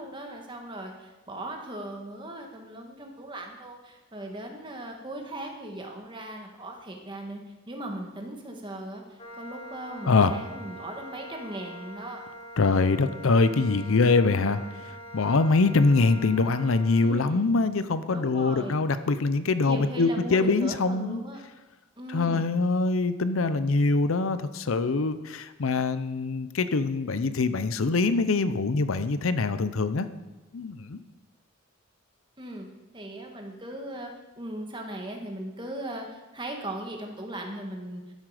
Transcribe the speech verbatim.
luôn đó, rồi xong rồi bỏ thừa mứa tùm lum trong tủ lạnh luôn. Rồi đến uh, cuối tháng thì dọn ra bỏ thiệt ra nữa, nếu mà mình tính sơ sơ á, có lúc á, một Ờ, tháng mình bỏ đến mấy trăm ngàn luôn đó. trời đất ơi, cái gì ghê vậy hả? Bỏ mấy trăm ngàn tiền đồ ăn là nhiều lắm á, chứ không có Đúng đùa được rồi, đâu, đặc biệt là những cái đồ nhiều mà khi chưa là có chế mua biến nửa tuần xong. luôn á. Ừm, Trời ơi, tính ra là nhiều đó, thật sự. Mà cái trường vậy thì bạn xử lý mấy cái vụ như vậy như thế nào thường thường á? Ừm. ừm, thì á mình cứ, ơ, ừm, sau này á thì mình cứ, ơ, thấy còn gì trong tủ lạnh thì mình